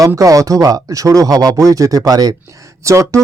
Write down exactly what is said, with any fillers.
দমকা অথবা ঝোড়ো হাওয়া বয়ে যেতে পারে। চট্টগ্রাম